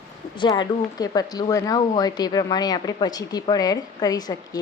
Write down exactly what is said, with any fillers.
જાડું કે પતલું બનાવવું હોય તે પ્રમાણે આપણે પછીથી પણ એડ કરી શકીએ.